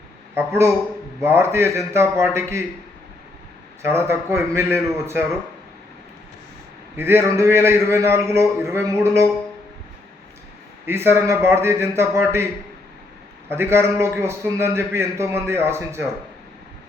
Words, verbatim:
అప్పుడు భారతీయ జనతా పార్టీకి చాలా తక్కువ ఎమ్మెల్యేలు వచ్చారు. ఇదే రెండు వేల ఇరవై నాలుగులో ఇరవై మూడులో ఈసారన్న భారతీయ జనతా పార్టీ అధికారంలోకి వస్తుందని చెప్పి ఎంతోమంది ఆశించారు.